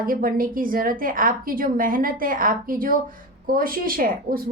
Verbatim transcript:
आगे बढ़ने की ज़रूरत है। आपकी जो मेहनत है, आपकी जो कोशिश है, उस